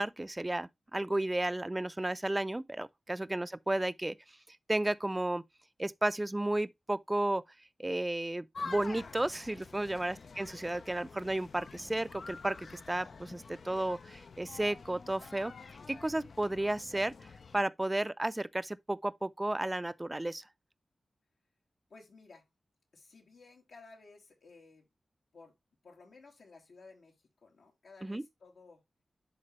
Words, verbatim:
que sería algo ideal, al menos una vez al año, pero caso que no se pueda y que tenga como espacios muy poco, eh, bonitos, si los podemos llamar así, en su ciudad, que a lo mejor no hay un parque cerca, o que el parque que está, pues, esté todo, eh, seco, todo feo, ¿qué cosas podría hacer para poder acercarse poco a poco a la naturaleza? Pues mira, si bien cada vez, eh, por por lo menos en la Ciudad de México, ¿no? Cada Ujú. vez todo